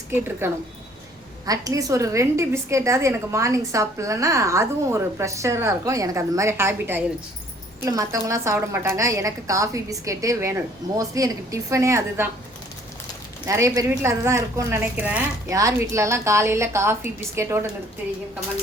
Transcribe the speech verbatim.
Biscuit இருக்கணும். At least ஒரு ரெண்டு பிஸ்கெட்டாவது எனக்கு மார்னிங் சாப்பிட்லன்னா அதுவும் ஒரு ப்ரெஷராக இருக்கும். எனக்கு அந்த மாதிரி ஹேபிட் ஆகிருச்சு. இல்லை மற்றவங்களாம் சாப்பிட மாட்டாங்க, எனக்கு காஃபி பிஸ்கெட்டே வேணும். மோஸ்ட்லி எனக்கு டிஃபனே அதுதான். நிறைய பேர் வீட்டில் அதுதான் இருக்கும்னு நினைக்கிறேன். யார் வீட்டிலலாம் காலையில் காஃபி பிஸ்கெட்டோடு நிறுத்துவீங்கன்னு கமெண்ட்